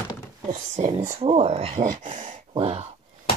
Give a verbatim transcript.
The Sims four. Well,